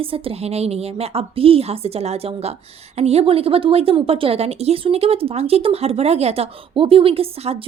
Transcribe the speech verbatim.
साथ रहना ही नहीं है, मैं अभी यहाँ से चला जाऊँगा। एंड ये बोलने के बाद वो एकदम ऊपर चला गया। ये सुनने के बाद वांग जी एकदम हड़बड़ा गया था, वो भी विंग के साथ